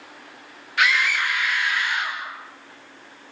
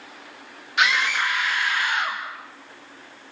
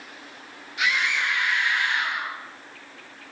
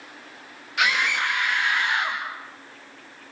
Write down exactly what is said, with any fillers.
(no speech)